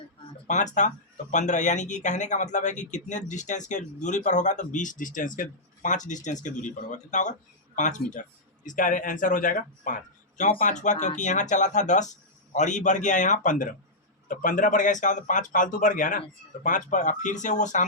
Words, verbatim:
पाँच था तो पंद्रह, यानी कि कहने का मतलब है कि कितने डिस्टेंस के दूरी पर होगा, तो बीस डिस्टेंस के पाँच डिस्टेंस के दूरी पर होगा। कितना होगा? पाँच मीटर। इसका आंसर हो जाएगा पाँच। क्यों पाँच हुआ? क्योंकि यहाँ चला था दस और ये बढ़ गया यहाँ पंद्रह, तो पंद्रह बढ़ गया, इसका मतलब पाँच फालतू बढ़ गया ना, तो पाँच पर फिर से वो सामने